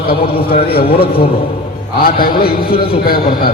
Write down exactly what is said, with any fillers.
Amount చూస్తారని ఎవరో చూడరు. ఆ టైంలో ఇన్సూరెన్స్ ఉపయోగపడతారు.